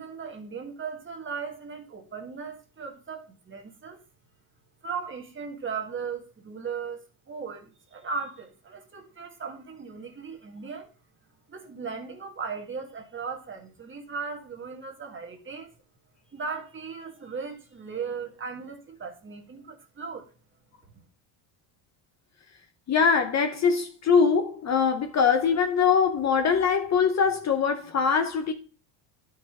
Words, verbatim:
And the Indian culture lies in its openness to accept influences from Asian travelers, rulers, poets, and artists, and still create something uniquely Indian. This blending of ideas across centuries has given us a heritage that feels rich, layered, endlessly fascinating to explore. Yeah, that is true uh, because even though modern life pulls us toward fast routine